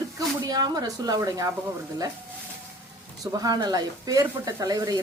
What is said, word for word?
இருக்க முடியாம ரசூலுல்லாவோட ஞாபகம் வருதுல்ல. சுபஹானல்லாஹ், எப்பேற்பட்ட தலைவரை